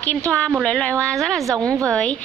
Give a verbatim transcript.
Kim thoa, một loại loài hoa rất là giống với